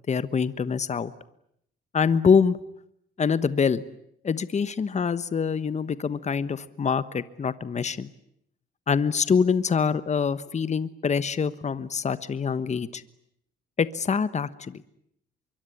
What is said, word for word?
they are going to miss out. And boom, another bill. Education has uh, you know become a kind of market, not a mission. And students are uh, feeling pressure from such a young age. It's sad actually.